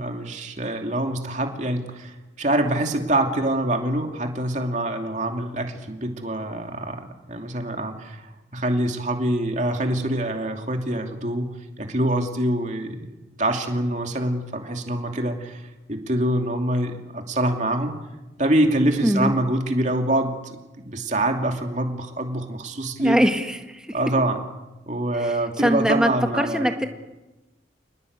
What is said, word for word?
فمش اللي هو مستحب يعني مش عارف باحس بتعب كده وأنا باعمله، حتى مثلًا مع لو هاعمل أكل في البيت و يعني مثلًا أ أخلّي صحابي آآ أخلّي sorry آآ إخواتي ياخدوه ياكلوه قصدي ويتعشّوا منّه مثلًا، فباحس إن هُم كده يبتدوا إن هُم ي أتصالح معاهم، ده بيكلّفني الصراحة إمم. مجهود كبير أوي، باقعد بالساعات بقى في المطبخ أطبخ مخصوص ليه، أي آه طبعًا، وابتدي بقى عشان ما أطلّع تفكّرش إنك ت